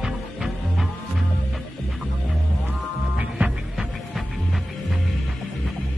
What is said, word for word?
(no speech)